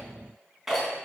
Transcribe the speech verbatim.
(no speech)